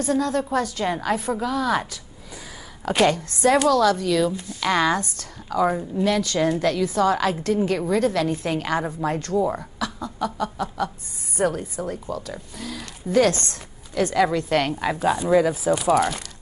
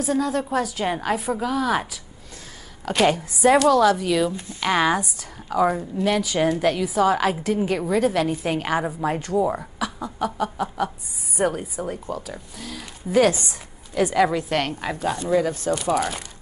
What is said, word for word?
There's another question I forgot. Okay, several of you asked or mentioned that you thought I didn't get rid of anything out of my drawer. Silly, silly quilter. This is everything I've gotten rid of so far.